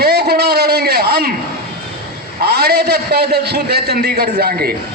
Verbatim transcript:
दो गुना लड़ेंगे हम। आड़े से पैदल सूधे चंडीगढ़ जाएंगे।